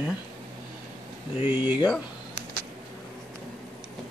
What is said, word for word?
There you go.